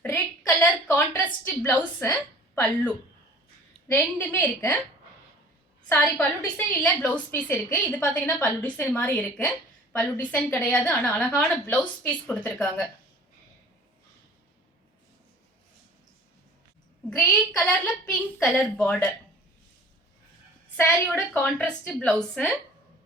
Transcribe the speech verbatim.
Red colour contrast blouse, பல்லு ரெண்டுமே இருக்கு. சாரி பல்லு டிசைன் இல்லை, பிளவுஸ் பீஸ் இருக்கு. இது பார்த்தீங்கன்னா பல்லு டிசைன் மாதிரி இருக்கு. பல்லு டிசைன் கிடையாது, ஆனால் அழகான பிளவுஸ் பீஸ் கொடுத்துருக்காங்க. கிரே கலர்ல பிங்க் கலர் பார்டர். சாரியோட கான்ட்ராஸ்ட் பிளவுஸ்.